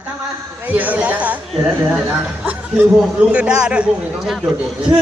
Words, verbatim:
ไม่ดีแล้วค่ะเดี๋ยวนะเดี๋ยวนะคือพวกลูกคือพวกนี้ต้องให้โดดเด่น